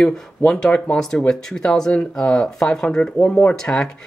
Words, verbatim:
One dark monster with two thousand five hundred or more attack